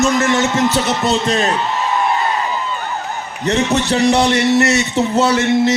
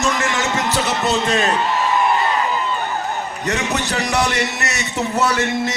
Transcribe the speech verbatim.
నుండి నడిపించకపోతే ఎరుపు జెండాలు ఎన్ని తువ్వాళ్ళు ఎన్ని